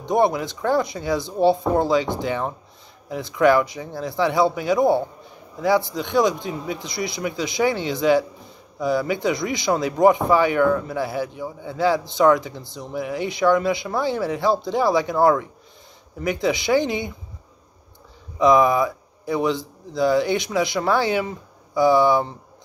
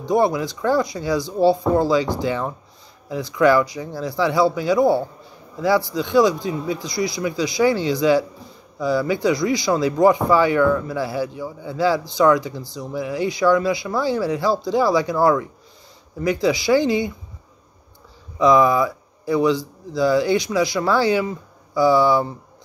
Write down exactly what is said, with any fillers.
dog, when it's crouching, has all four legs down, and it's crouching, and it's not helping at all. And that's the chiluk between Mikdash Rishon and Mikdash Sheni, is that uh, Mikdash Rishon, they brought fire min ha'hedyon, and that started to consume it, and Eishar min ha'shamayim, and it helped it out like an Ari. In Mikdash Sheni, uh, it was the Eish min ha'shamayim, um,